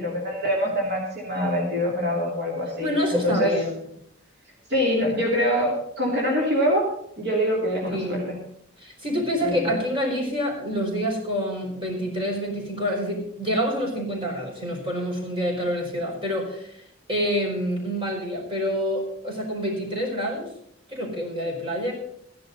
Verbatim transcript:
Lo que tendremos de máxima veintidós grados o algo así. Bueno, eso está bien. Sí, yo creo, con que no nos llueva, yo digo que es suerte. Si tú piensas que aquí en Galicia los días con veintitrés, veinticinco grados, es decir, llegamos a los cincuenta grados si nos ponemos un día de calor en ciudad, pero eh, un mal día, pero o sea, con veintitrés grados, yo creo que un día de playa